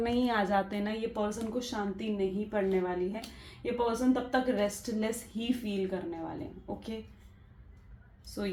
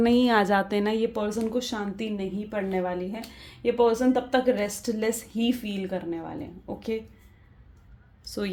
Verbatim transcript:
नहीं आ जाते ना, ये पर्सन को शांति नहीं पड़ने वाली है। ये पर्सन तब तक रेस्टलेस ही फील करने वाले हैं। ओके, सो